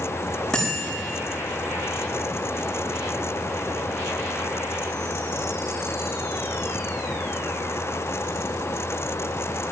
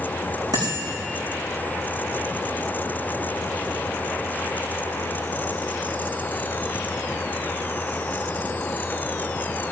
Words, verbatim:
(no speech)